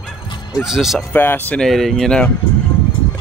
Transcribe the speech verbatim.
It's just fascinating, you know.